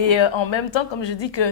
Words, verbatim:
Et euh, en même temps, comme je dis que